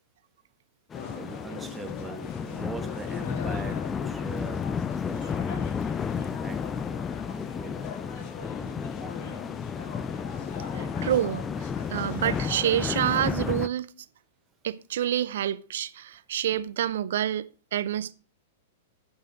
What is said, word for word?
Unstable was the empire which uh, was and True, uh, but Sher Shah's rules actually helped sh- shape the Mughal administration